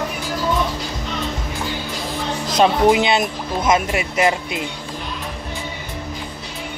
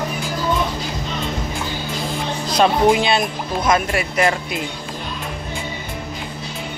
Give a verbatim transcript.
Sampu niyan, two hundred thirty.